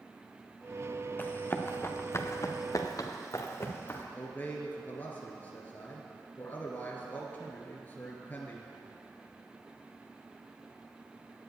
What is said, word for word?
Obey with velocity, says I, for otherwise alternatives are impending.